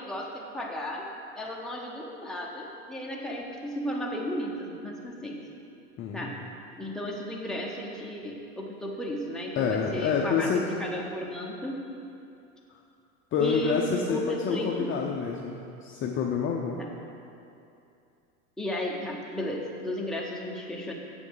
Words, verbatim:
gosta que pagar, elas não ajudam em nada. E ainda querem, tipo, se formar bem bonitas nas recentes. Hum. Tá. Então, esse do ingresso, a gente optou por isso, né? Então, é, vai ser é, pagar pensei... cada formando. Pelo ingresso, esse pode ser um combinado mesmo. Sem problema algum. Tá. E aí, tá, beleza. Dos ingressos, a gente fechou